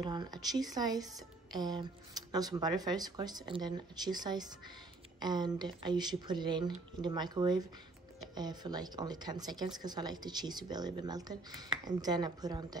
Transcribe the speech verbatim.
on a cheese slice, and no, some butter first, of course, and then a cheese slice. And I usually put it in in the microwave uh, for like only ten seconds because I like the cheese to be a little bit melted. And then I put on the